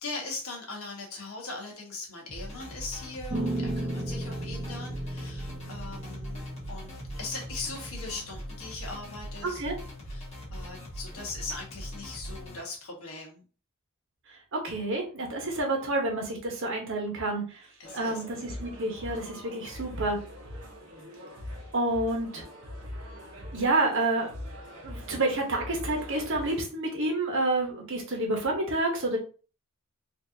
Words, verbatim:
Der ist dann alleine zu Hause, allerdings mein Ehemann ist hier und er kümmert sich um ihn dann. Ähm, und es sind nicht so viele Stunden, die ich arbeite, s Okay. äh, so das ist eigentlich nicht so das Problem. Okay, ja, das ist aber toll, wenn man sich das so einteilen kann. Es Ähm, ist. das ist wirklich ja, das ist wirklich super. Und ja, äh, zu welcher Tageszeit gehst du am liebsten mit ihm? Äh, gehst du lieber vormittags oder